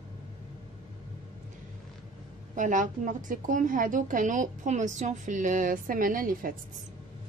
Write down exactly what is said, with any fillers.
فوالا كما قلت لكم هادو كانوا بروموسيون في السيمانه اللي فاتت.